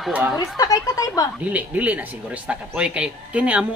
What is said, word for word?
Turista kay katay ba? Dili, dili na sigurista ka. Oy kay kini amo